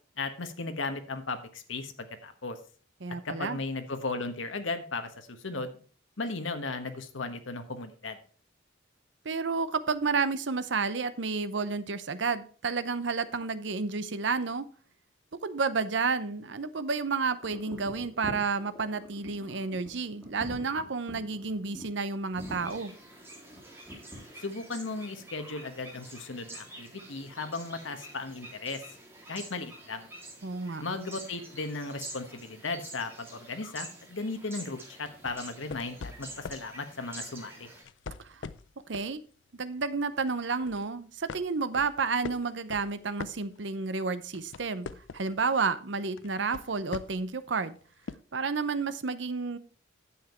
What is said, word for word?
At mas ginagamit ang public space pagkatapos. Kaya At kapag pala. may nagvo-volunteer agad para sa susunod, malinaw na nagustuhan ito ng komunidad. Pero kapag maraming sumasali at may volunteers agad, talagang halatang nag enjoy sila, no? Bukod ba ba dyan, ano pa ba yung mga pwedeng gawin para mapanatili yung energy? Lalo na nga kung nagiging busy na yung mga tao. Subukan mong i-schedule agad ang susunod na activity habang mataas pa ang interes, kahit maliit lang. Oo nga. Mag-rotate din ng responsibilidad sa pag-organisa at gamitin ng group chat para mag-remind at magpasalamat sa mga sumali. Okay, dagdag na tanong lang, no? Sa tingin mo ba paano magagamit ang simpleng reward system? Halimbawa, maliit na raffle o thank you card para naman mas maging